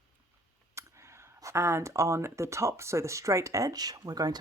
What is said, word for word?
And on the top, so the straight edge, we're going to